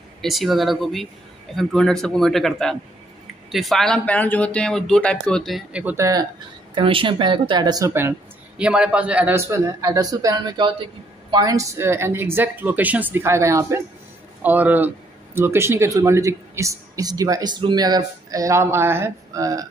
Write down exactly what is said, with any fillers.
AC वगैरह को भी एफ एम टू हंड्रेड सबको मॉनिटर करता है। तो ये फायर अलार्म पैनल जो होते हैं वो दो टाइप के होते हैं, एक होता है कन्वेंशनल पैनल, एक होता है एडेसिवल पैनल। ये हमारे पास जो एडेसिवल है, एडेसिवल पैनल में क्या होता है कि पॉइंट्स एंड एग्जैक्ट लोकेशंस दिखाएगा यहाँ पे, और लोकेशन के थ्रू मान लीजिए इस इस डिवाइस इस रूम में अगर अलार्म आया है